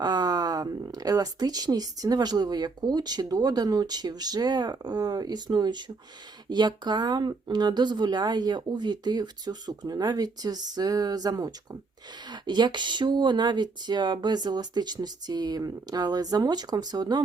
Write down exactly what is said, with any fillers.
еластичність, неважливо яку, чи додану, чи вже існуючу, яка дозволяє увійти в цю сукню, навіть з замочком. Якщо навіть без еластичності, але з замочком, все одно